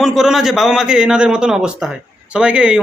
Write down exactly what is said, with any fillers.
মন করো না যে বাবা মাকে এনাদের মতন অবস্থা হয়। সবাইকে এই